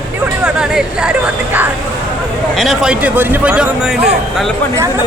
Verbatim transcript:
അടിപൊളി പടമാണ്, എല്ലാവരും വന്ന് കാണും. ഫൈറ്റ് നല്ല